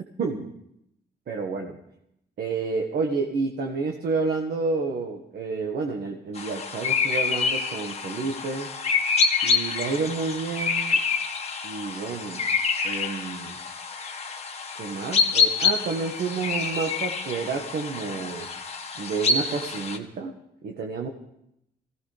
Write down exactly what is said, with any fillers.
Pero bueno. Eh, oye, y también estoy hablando, eh, bueno, en el en vía chat estoy hablando con Felipe y le ha ido muy bien. Y bueno, em, ¿qué más? Eh, ah, también fuimos a un mapa que era como de una cocinita y teníamos